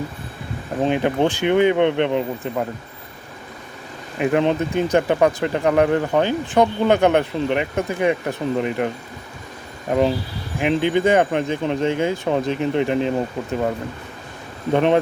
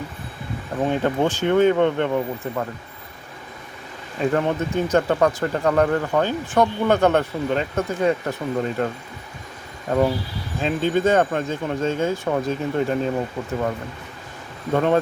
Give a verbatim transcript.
এবং এটা বসিয়েও এভাবে ব্যবহার করতে পারেন। এটার মধ্যে তিন চারটা পাঁচ ছয়টা কালারের হয়, সবগুলো কালার সুন্দর, একটা থেকে একটা সুন্দর এটার। এবং হ্যান্ড ডিবি দেয়, আপনার যে কোনো জায়গায় সহজেই কিন্তু এটা নিয়ে মুভ করতে পারবেন। ধন্যবাদ।